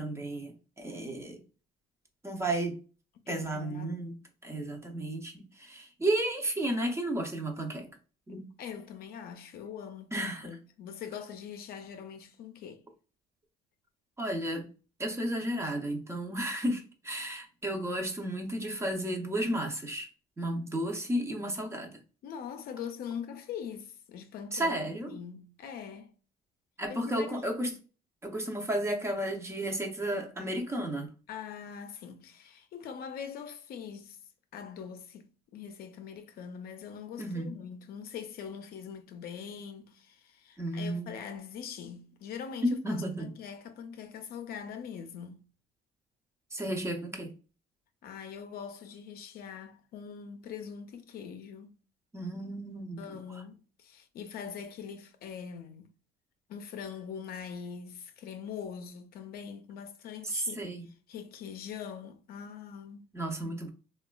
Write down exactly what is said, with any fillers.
também é, não vai pesar muito. Exatamente. E, enfim, né? Quem não gosta de uma panqueca? É, eu também acho, eu amo. Você gosta de rechear geralmente com o quê? Olha, eu sou exagerada, então eu gosto muito de fazer duas massas, uma doce e uma salgada. Nossa, doce eu nunca fiz. De panqueca, Sério? assim. É. É Mas porque eu, co- eu, daqui. cos- eu costumo fazer aquela de receita americana. Ah, sim. Então, uma vez eu fiz a doce receita americana, mas eu não gostei Uhum. muito. Não sei se eu não fiz muito bem. Aí eu falei, Hum. ah, desisti. Geralmente eu faço panqueca, panqueca salgada mesmo. Você recheia com o quê? Aí eu gosto de rechear com presunto e queijo. Hum, boa. Amo. E fazer aquele, é, um frango mais cremoso também, com bastante Sei. requeijão. Ah, Nossa, muito bom.